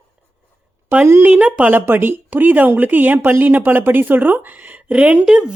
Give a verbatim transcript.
பல்லின பலப்படி. புரியுதா உங்களுக்கு ஏன் பல்லின பலப்படி சொல்கிறோம்? ரெண்டு